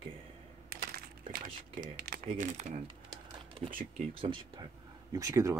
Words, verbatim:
개, 백팔십 개, 세 개니까는 육십 개, 육삼십팔, 육십 개 들어가.